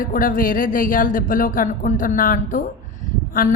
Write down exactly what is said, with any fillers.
కూడా వేరే దెయ్యాలు దెబ్బలో కనుక్కుంటున్నా అంటూ అన్న